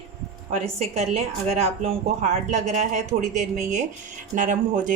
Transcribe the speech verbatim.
और इससे कर लें। अगर आप लोगों को हार्ड लग रहा है थोड़ी देर में ये नरम हो जाए।